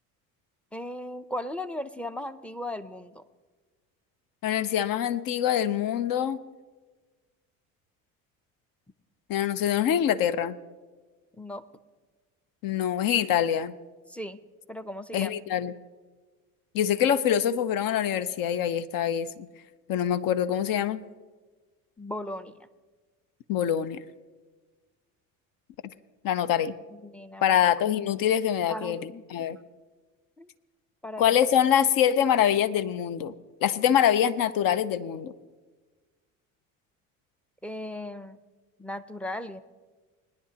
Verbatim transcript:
Eh, ¿cuál es la universidad más antigua del mundo? La universidad más antigua del mundo, no, no sé, ¿no es en Inglaterra? No. No, es en Italia. Sí, pero ¿cómo se Es en llama? Italia. Yo sé que los filósofos fueron a la universidad y ahí estaba eso, pero no me acuerdo cómo se llama. Bolonia. Bolonia. Bueno, la anotaré. Nena, Para datos inútiles que me da para Kelly. A ver. para ti. ¿Cuáles son las siete maravillas del mundo? Las siete maravillas naturales del mundo. Eh, naturales.